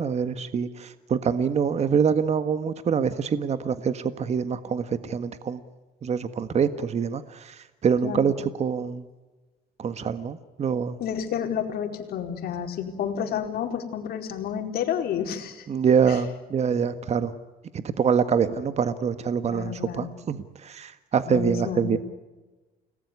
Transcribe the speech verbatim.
A ver si, porque a mí no, es verdad que no hago mucho, pero a veces sí me da por hacer sopas y demás con, efectivamente, con, pues eso, con restos y demás, pero nunca lo he Claro. hecho con, con salmón. Lo, Es que lo aprovecho todo. O sea, si compro salmón, pues compro el salmón entero y ya, ya, ya, claro. Y que te pongan la cabeza, ¿no? Para aprovecharlo para la claro, sopa. claro. Haces bien, haces Buenísimo. bien.